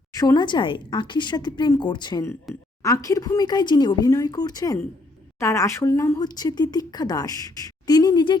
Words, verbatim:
শোনা যায় আঁখির সাথে প্রেম করছেন। আঁখির ভূমিকায় যিনি অভিনয় করছেন তার আসল নাম হচ্ছে তিতিক্ষা দাস। তিনি নিজে